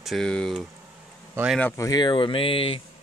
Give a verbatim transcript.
to line up here with me.